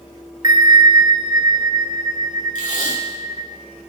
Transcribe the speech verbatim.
(no speech)